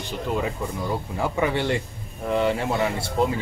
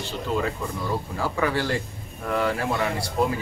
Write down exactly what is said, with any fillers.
Su to u rekordnom roku napravili, ne moram ni spominjati